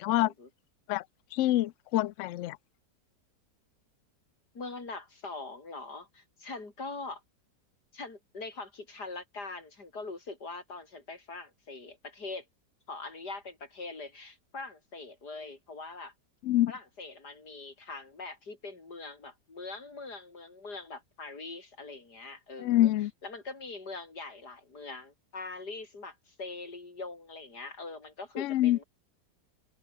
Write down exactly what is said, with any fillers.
ว่า อือฮึ แบบที่ควรไปเลยอะ เมืองอันดับ สอง เหรอ? ฉันก็ ฉัน ในความคิดฉันแล้วกัน ฉันก็รู้สึกว่า ตอนฉันไปฝรั่งเศส ประเทศ ขออนุญาตเป็นประเทศเลย ฝรั่งเศสเว้ย เพราะว่าแบบอืม ฝรั่งเศสอะมันมีทั้งแบบที่เป็นเมืองแบบเมือง ๆ ๆ แบบ Paris อะไรอย่างเงี้ย เออือ ม แล้วมันก็มีเมืองใหญ่หลายเมือง Paris Marseille Lyon อะไรอย่างเงี้ย เออ มันก็คอืือจะเป็น ม